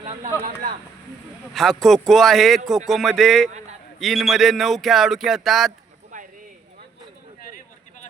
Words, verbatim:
हा खो खो आहे. खो खो मध्ये इन मध्ये नऊ खेळाडू खेळतात.